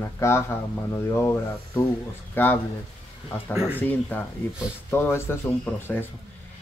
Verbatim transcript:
la caja, mano de obra, tubos, cables, hasta la cinta, y pues todo esto es un proceso.